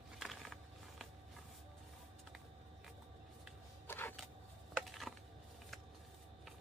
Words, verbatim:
(no speech)